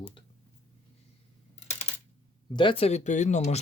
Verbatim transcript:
Де це, відповідно, можливо.